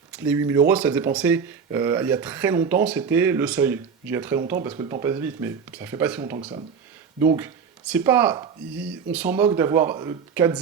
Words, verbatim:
Les huit mille euros, ça faisait penser, euh, il y a très longtemps, c'était le seuil. Je dis il y a très longtemps parce que le temps passe vite, mais ça fait pas si longtemps que ça. Donc, c'est pas... On s'en moque d'avoir quatre